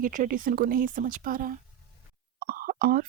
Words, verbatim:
ये ट्रेडिशन को नहीं समझ पा रहा है और